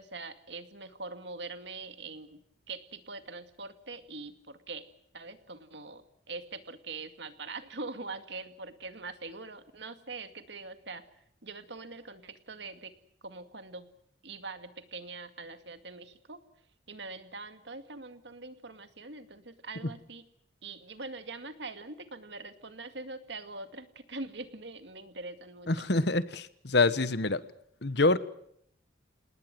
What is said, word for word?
O sea, es mejor moverme en qué tipo de transporte y por qué, ¿sabes? Como este porque es más barato o aquel porque es más seguro. No sé, es que te digo, o sea, yo me pongo en el contexto de, de como cuando iba de pequeña a la Ciudad de México y me aventaban todo ese montón de información, entonces algo así. Y, y bueno, ya más adelante cuando me respondas eso te hago otras que también me, me interesan mucho. O sea, sí, sí, mira, yo